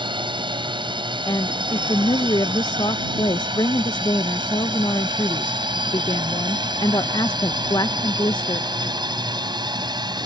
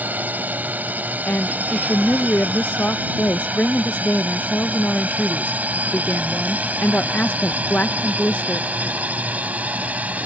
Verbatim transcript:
And if the misery of this soft place bring in this day in ourselves and our entreaties, began one, and our aspect black and blistered.